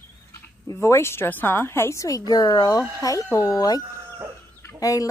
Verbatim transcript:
Boisterous, huh? Hey, sweet girl. Hey, boy. Hey,